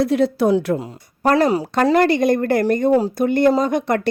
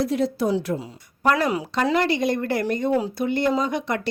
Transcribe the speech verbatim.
எழுதிடத் தோன்றும். பணம் கண்ணாடிகளை விட மிகவும் துல்லியமாக காட்டி